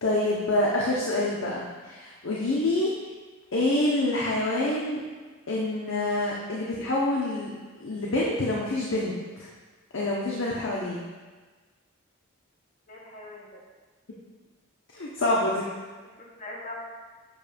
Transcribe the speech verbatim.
طيب آخر سؤال بقى، قولي لي ايه الحيوان ان اللي بيتحول لبنت لو مفيش بنت، لو مفيش بنات حواليه؟ ده الحيوان ده. صعبة دي.